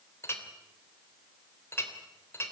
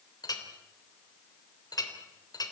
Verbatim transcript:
(no speech)